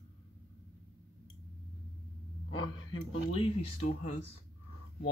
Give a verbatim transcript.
I believe he still has